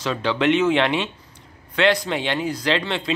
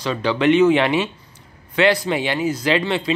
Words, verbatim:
so W यानी face में यानी जेड में